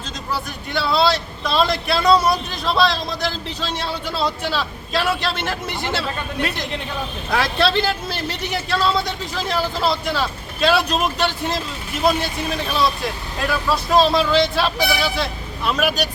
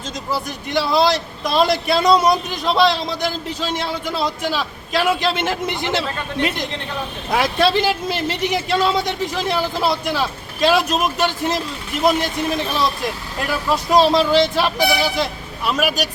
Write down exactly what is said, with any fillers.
যদি process delay হয় তাহলে কেন মন্ত্রিসভায় আমাদের বিষয় নিয়ে আলোচনা হচ্ছে না? কেন ক্যাবিনেট মিটিংয়ে ক্যাবিনেট মিটিংয়ে কেন আমাদের বিষয় নিয়ে আলোচনা হচ্ছে না? কেন যুবকদের জীবন নিয়ে সিনেমা খেলা হচ্ছে? এটার প্রশ্ন আমার রয়েছে আপনাদের কাছে। আমরা দেখছি